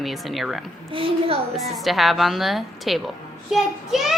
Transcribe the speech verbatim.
these in your room. I know. This is to have on the table. Yeah, yeah.